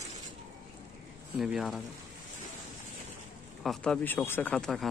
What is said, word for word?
Ne bir arada. Paxta bir şoxsa xata